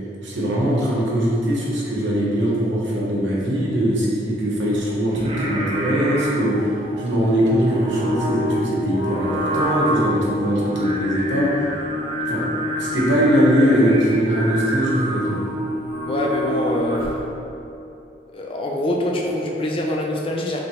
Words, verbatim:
J'étais vraiment en train de cogiter sur ce que j'allais bien pouvoir faire de ma vie, de ce qui que fallait que je trouve un truc qui m'intéresse, que je me rendais compte que choisir ses études c'était hyper important, que j'avais trouvé un truc qui me plaisait pas. Enfin, c'était pas une année euh, qui me rendait stress, je pouvais dire. Ouais, mais bon, euh, en gros, toi, tu trouves du plaisir dans la nostalgie.